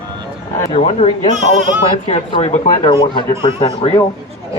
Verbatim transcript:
If you're wondering, yes, all of the plants here at Storybook Land are one hundred percent real.